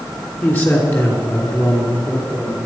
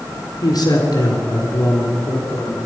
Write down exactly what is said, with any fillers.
He sat down and I drawn my book on